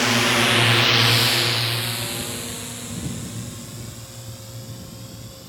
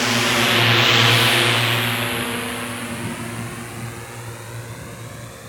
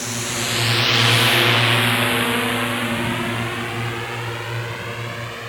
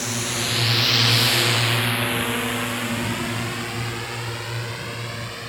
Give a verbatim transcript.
(no speech)